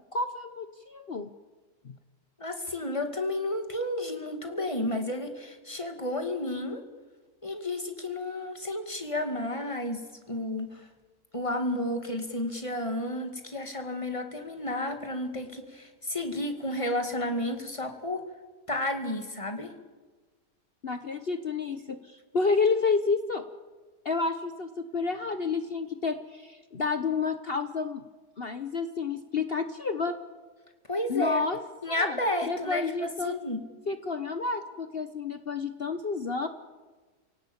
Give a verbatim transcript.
Qual foi o motivo? Assim, eu também não entendi muito bem, mas ele chegou em mim e disse que não sentia mais o, o amor que ele sentia antes, que achava melhor terminar pra não ter que seguir com o relacionamento só por estar ali, sabe? Não acredito nisso. Por que que ele fez isso? Eu acho isso super errado. Ele tinha que ter dado uma causa mais, assim, explicativa. Pois é, Nossa, em aberto, né? depois Tipo de tanto... assim. Ficou em aberto, porque, assim, depois de tantos anos...